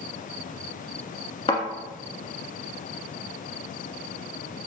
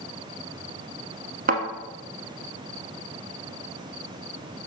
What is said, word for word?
(no speech)